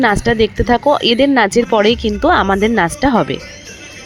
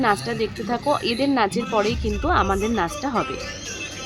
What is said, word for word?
নাচটা দেখতে থাকো। এদের নাচের পরেই কিন্তু আমাদের নাচটা হবে।